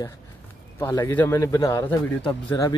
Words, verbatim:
पहला की जब मैंने बना रहा था वीडियो तब जरा भी